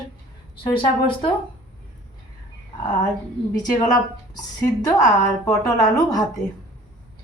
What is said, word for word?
সরিষা পোস্ত আর বিচে কলা সিদ্ধ আর পটল আলু ভাতে।